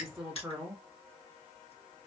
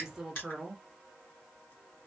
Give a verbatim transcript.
This little turtle.